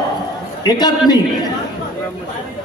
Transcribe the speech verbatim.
एकात्मिक